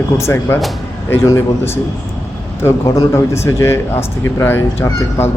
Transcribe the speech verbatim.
করছে একবার, এই জন্যই বলতেছি। তো ঘটনাটা হইতেছে যে আজ থেকে প্রায় চার থেকে পাঁচ